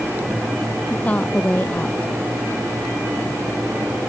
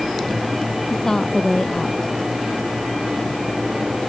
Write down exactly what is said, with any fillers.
He thought the way out.